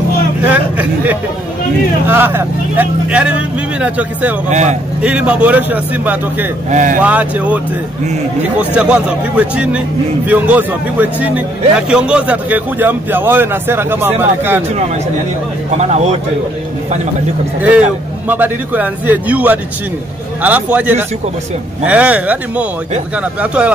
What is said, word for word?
Yaani mimi nachokisema kwamba ili maboresho ya Simba yatokee, waache wote. Kikosi cha kwanza wapigwe chini, viongozi wapigwe chini, na kiongozi atakayekuja mpya wawe na sera kama Marekani. Kwa maana wote mfanye mabadiliko kabisa. Eh, mabadiliko yaanzie juu hadi chini. Alafu waje na eh hadi mo ikiwezekana hata